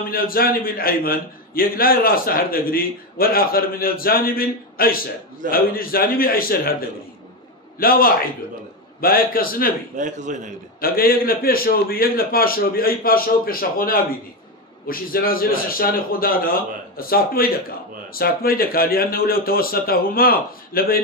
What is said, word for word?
من الجانب الأيمن يقلاي راس هردقري والآخر من الجانب الأيسر أو من الجانب الأيسر هردقري لا واحد بايك كزنبي بايك زينبي أجا يقلا بيشوا بي يقلا باشوا بي أي باشوا بيشخونا بيني وش الزنازل الشان خدانا ساتوي دكا ساتوي دكا لأنه لو توسطهما لبين